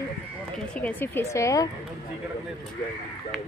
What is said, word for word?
कैसी कैसी फिश है।